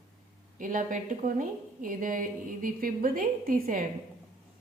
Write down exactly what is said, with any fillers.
ఇలా పెట్టుకొని ఇది ఇది ఫిబ్ది తీసేయండి.